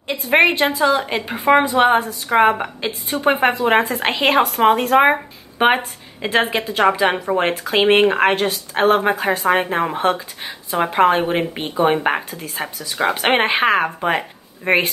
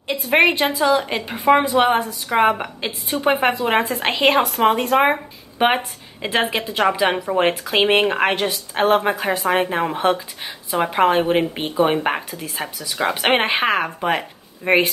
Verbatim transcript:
It's very gentle. It performs well as a scrub. It's two point five fluid ounces. I hate how small these are, but it does get the job done for what it's claiming. I just, I love my Clarisonic now. I'm hooked, so I probably wouldn't be going back to these types of scrubs. I mean, I have, but very